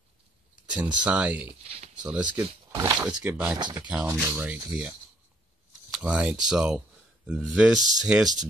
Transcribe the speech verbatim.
Tensai. So let's get let's, let's get back to the calendar right here. Right, so this has to